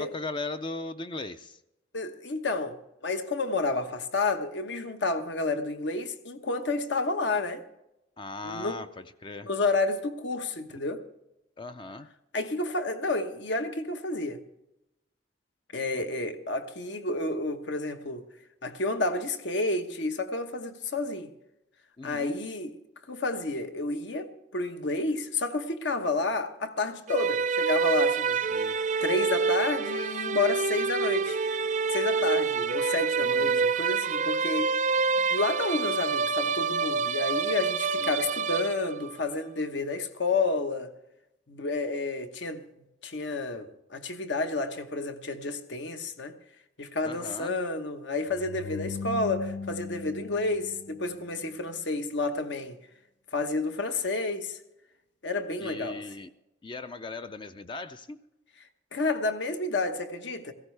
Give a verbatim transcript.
com a galera do, do inglês. Então, mas como eu morava afastado, eu me juntava com a galera do inglês enquanto eu estava lá, né? Ah, No- pode crer. Nos horários do curso, entendeu? Aham. Aí o que que eu fazia? Não, e e olha o que que eu fazia. É, é, aqui, eu, eu, por exemplo, aqui eu andava de skate, só que eu fazia tudo sozinho. Uhum. Aí, o que eu fazia? Eu ia pro inglês, só que eu ficava lá a tarde toda. Chegava lá, tipo, Sim. três da tarde e ia embora seis da noite. Seis da tarde, ou sete da noite, coisa assim, porque lá estavam meus amigos, estava todo mundo. E aí a gente ficava Sim. estudando, fazendo dever da escola, é, é, tinha, tinha atividade lá, tinha, por exemplo, tinha Just Dance, né? A gente ficava Aham. dançando, aí fazia dever da escola, fazia dever do inglês, depois eu comecei francês lá também, fazia do francês, era bem legal, assim. E, e era uma galera da mesma idade, assim? Cara, da mesma idade, você acredita?